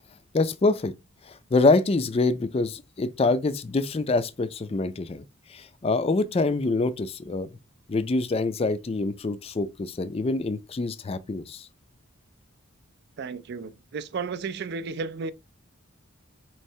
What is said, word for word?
That's perfect. Variety is great because it targets different aspects of mental health. Uh, over time, you'll notice uh, reduced anxiety, improved focus, and even increased happiness. Thank you. This conversation really helped me